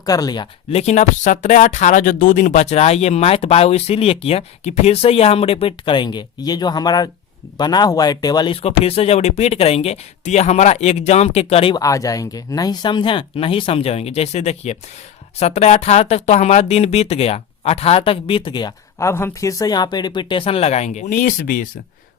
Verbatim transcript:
कर लिया, लेकिन अब सत्रह अठारह जो दो दिन बच रहा है ये मैथ बायो इसीलिए किया कि फिर से यह हम रिपीट करेंगे। ये जो हमारा बना हुआ है टेबल, इसको फिर से जब रिपीट करेंगे तो ये हमारा एग्जाम के करीब आ जाएंगे। नहीं समझे? नहीं समझाएंगे। जैसे देखिए सत्रह अठारह तक तो हमारा दिन बीत गया, अठारह तक बीत गया। अब हम फिर से यहाँ पे रिपीटेशन लगाएंगे। उन्नीस बीस